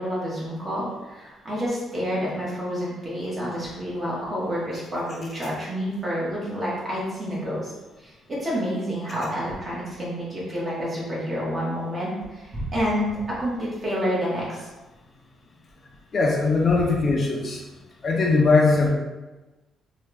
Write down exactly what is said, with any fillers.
on the Zoom call. I just stared at my frozen face on the screen while coworkers probably judged me for looking like I'd seen a ghost. It's amazing how electronics can make you feel like a superhero one moment and a complete failure the next. Yes, and the notifications. I think devices have